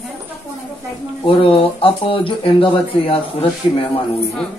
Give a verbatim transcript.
और आप जो अहमदाबाद से या सूरत की मेहमान हुई है,